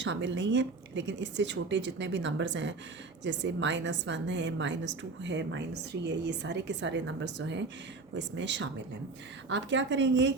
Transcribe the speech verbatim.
शामिल नहीं है, लेकिन इससे छोटे जितने भी नंबर्स हैं जैसे माइनस वन है, माइनस टू है, माइनस थ्री है, ये सारे के सारे नंबर्स जो हैं वो इसमें शामिल हैं। आप क्या करेंगे